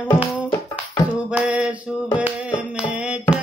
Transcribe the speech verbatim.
सुबह सुबह में